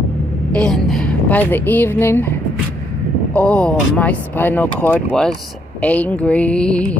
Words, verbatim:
And by the evening, oh, my spinal cord was angry.